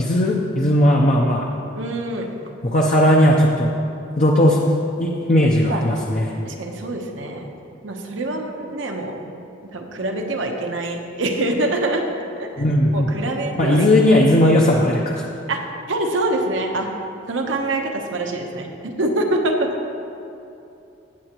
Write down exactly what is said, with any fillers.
伊豆、伊豆はまあまあ、うん、僕は皿にはちょっと火を通すイメージがありますね。確かにそうですね。まあそれはね、もう多分比べてはいけない。うん、もう比べて。まあ伊豆には伊豆の良さがあるから。あ、多分そうですね。あ、その考え方素晴らしいですね。